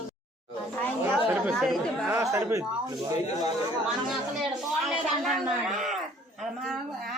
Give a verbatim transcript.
సరిపోయింది.